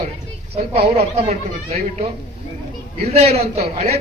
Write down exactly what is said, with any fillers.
ಸ್ವಲ್ಪ ಅವ್ರು ಅರ್ಥ ಮಾಡ್ಕೋಬೇಕು ದಯವಿಟ್ಟು. ಇಲ್ಲದೆ ಇರುವಂತವ್ರು ಹಳೆ